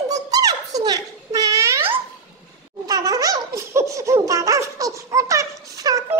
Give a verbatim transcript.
দেখতে পাচ্ছি না ভাই। দাদা ভাই দাদা ভাই ওটা স্বপ্ন